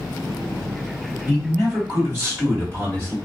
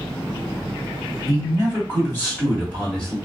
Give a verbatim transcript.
He never could have stood upon his